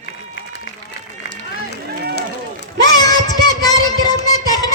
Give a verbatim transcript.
मैं आज के कार्यक्रम में